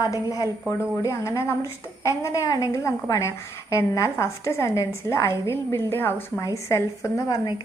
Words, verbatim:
ആരെങ്കിലും ഹെൽപ്പോട് കൂടി അങ്ങനെ നമ്മുടെ ഇഷ്ടം എങ്ങനെയാണെങ്കിലും നമുക്ക് പണിയാം. എന്നാൽ first സെൻറ്റൻസിൽ I will build A house my self എന്ന് പറഞ്ഞേക്കും